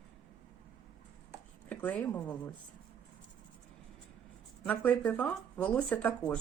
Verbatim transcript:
Приклеїмо волосся. На клей ПВА волосся також